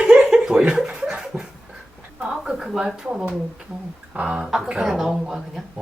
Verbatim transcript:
도일? 아, 아까 그 말투가 너무 웃겨. 아, 아까 그냥 나온 거야 그냥?